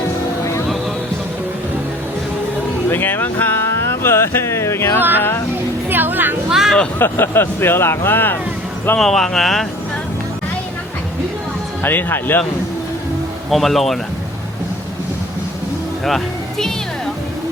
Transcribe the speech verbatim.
เป็นไงบ้างครับเอ้ยเป็นไงบ้างครับเสียวหลังมากเสียวหลังมากต้องระวังนะอันนี้ถ่ายเรื่องโฮมอโลนอ่ะใช่ป่ะที่นี่เลยเหรอ